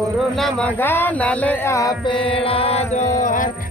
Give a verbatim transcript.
गुरु नमः गानल आ पेड़ा जो